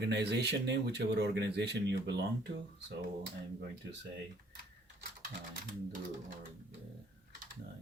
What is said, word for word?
organization name, whichever organization you belong to. So I'm going to say uh, Hindu organization.